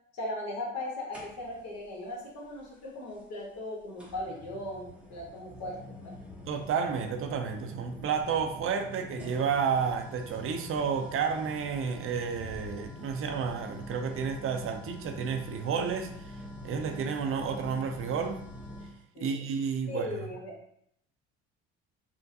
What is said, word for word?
O sea, la bandeja paisa, ¿a qué se refieren ellos? Así como nosotros, como un plato, como un pabellón, un plato muy fuerte, pues. Totalmente, totalmente. Es un plato fuerte que lleva este chorizo, carne, eh, ¿cómo se llama? Creo que tiene esta salchicha, tiene frijoles. Ellos le tienen uno- otro nombre al frijol. Y, y, Sí, bueno,